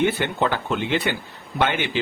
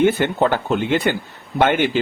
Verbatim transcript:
দিয়েছেন, কটাক্ষ লিখেছেন বাইরে